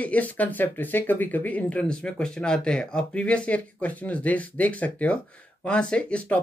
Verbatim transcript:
इस कंसेप्ट से कभी कभी एंट्रेंस में क्वेश्चन आते हैं। आप प्रीवियस ईयर के क्वेश्चन देख देख सकते हो, वहां से इस टॉपिक